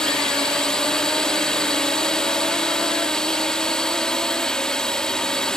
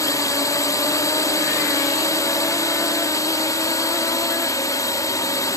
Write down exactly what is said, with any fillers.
(no speech)